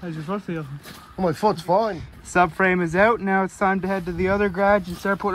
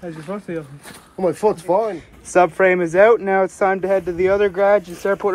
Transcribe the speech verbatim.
How's your foot feel? Oh, my foot's fine. Subframe is out. Now it's time to head to the other garage and start putting